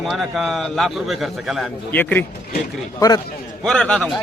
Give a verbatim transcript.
माना का लाख रुपये खर्च केला आम्ही एकरी एकरी परत परत आता